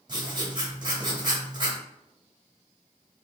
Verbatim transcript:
(no speech)